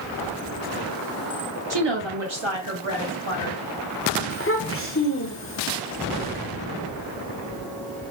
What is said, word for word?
She knows on which side her bread is buttered. Happy.